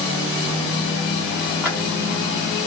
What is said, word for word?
(no speech)